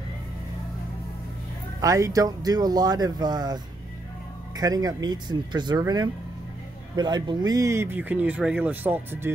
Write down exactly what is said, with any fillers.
I don't do a lot of uh, cutting up meats and preserving them, but I believe you can use regular salt to do